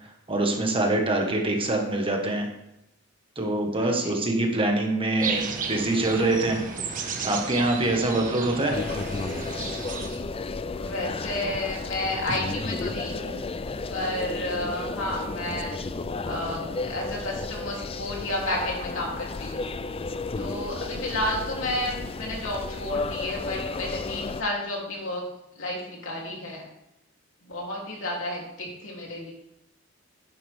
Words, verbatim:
और उसमें सारे टारगेट एक साथ मिल जाते हैं। तो बस जी। उसी की प्लानिंग में बिजी चल रहे थे। आपके यहाँ भी ऐसा वर्कलोड होता है? बिल्कुल। वैसे मैं आईटी में तो नहीं, पर अ, हाँ, मैं एज अ कस्टमर सपोर्ट या बैकएंड में काम करती हूँ। तो अभी फिलहाल तो मैं मैंने जॉब छोड़ दी है, बट मैंने तीन साल जो अपनी वर्क लाइफ निकाली है, बहुत ही ज़्यादा हेक्टिक थी मेरे लिए।